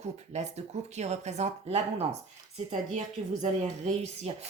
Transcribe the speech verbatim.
coupe. L'as de coupe qui représente l'abondance. C'est-à-dire que vous allez réussir